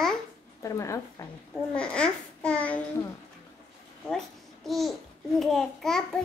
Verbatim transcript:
Termaafkan. Termaafkan. Oh. Terus di mereka